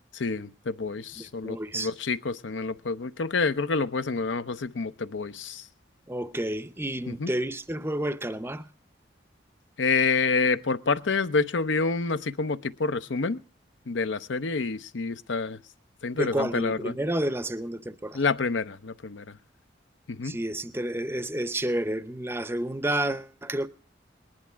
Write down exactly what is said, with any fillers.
Sí, The The Boys, o, lo- o Boys. los chicos también lo puedes. Creo que, creo que lo puedes encontrar más fácil como The Boys. Ok, ¿y Ujú. te viste el juego del calamar? Eh, por partes, de hecho, vi un así como tipo resumen de la serie y sí está, está ¿De cuál? interesante, ¿De la la verdad. primera o de la segunda temporada? La primera, la primera. Ujú. Sí, es, inter- es, es chévere. La segunda creo